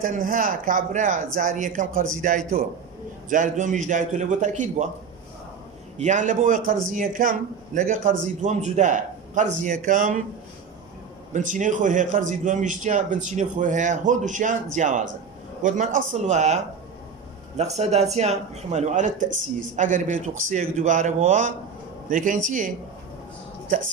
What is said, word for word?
تەنها کابرا جاری یەکەم قەرزی دای تۆ جاری دووەمیش دای تۆ لە بۆ تاکید بووە یان لە بۆی قەرزی یەکەم لەگە قەرزی دووەم جودایە قەرزی یەکەم بنچینەی خۆی هەیە قەرزی دووەمیشتیا بنچینەی خۆی هەیە هۆ دووشیان جیاوازە وتمان ئەسڵ وایە لە قسە داچیان محمەل على التەئسیس ئەگەر بێت و قسەیەک دووبارە بووە دەیکەین چی؟